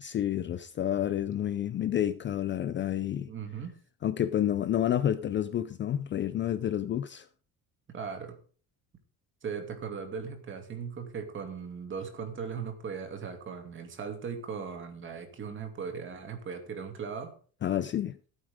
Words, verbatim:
Sí, Rockstar es muy, muy dedicado, la verdad, y Ujú, aunque pues no, no van a faltar los bugs, ¿no? Reírnos desde los bugs. claro. ¿Te, te acordás del G T A cinco que con dos controles uno podía, o sea, con el salto y con la X uno se podría, se podía tirar un clavado? Ah, sí.